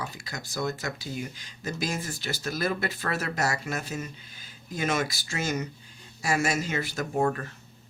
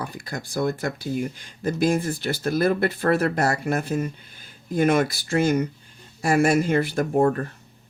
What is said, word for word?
coffee cup, so it's up to you. The beans is just a little bit further back, nothing, you know, extreme. And then here's the border.